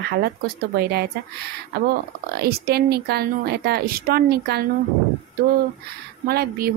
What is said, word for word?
हालत कस्तो भइरहेछ। अब स्टेन निकाल्नु, यता स्टोन निकाल्नु, त्यो मलाई